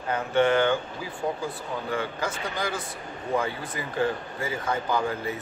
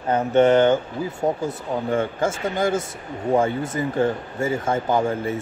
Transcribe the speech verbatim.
And uh, we focus on uh, customers who are using a very high power laser.